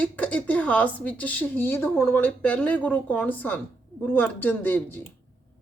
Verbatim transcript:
ਸਿੱਖ ਇਤਿਹਾਸ ਵਿੱਚ ਸ਼ਹੀਦ ਹੋਣ ਵਾਲੇ ਪਹਿਲੇ ਗੁਰੂ ਕੌਣ ਸਨ? ਗੁਰੂ ਅਰਜਨ ਦੇਵ ਜੀ।